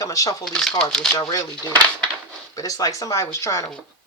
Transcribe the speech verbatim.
I'm going to shuffle these cards, which I rarely do. But it's like somebody was trying to